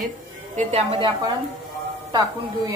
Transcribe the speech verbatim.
ते त्यामध्ये आपण टाकून घेऊया।